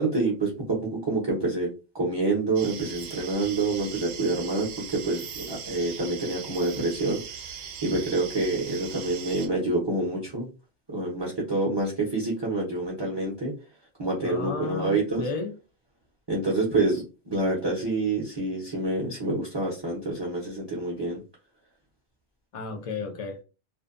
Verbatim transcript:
Y pues poco a poco como que empecé comiendo, empecé entrenando, me empecé a cuidar más porque pues a- eh, también tenía como depresión y pues creo que eso también me, me ayudó como mucho, eh, más que todo, más que física, me ayudó mentalmente, como a tener unos buenos Ah, ok. hábitos. Entonces pues la verdad sí, sí, sí me, sí me gusta bastante, o sea, me hace sentir muy bien. Ah, ok, ok.